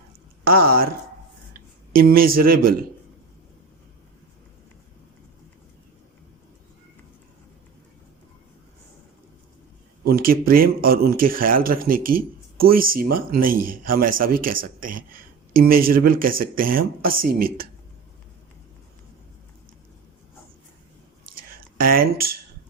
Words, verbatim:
are immeasurable. उनके प्रेम और उनके ख्याल रखने की कोई सीमा नहीं है, हम ऐसा भी कह सकते हैं। इमेजरेबल कह सकते हैं हम असीमित। एंड